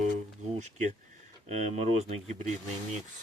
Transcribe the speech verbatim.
двушки, морозный гибридный микс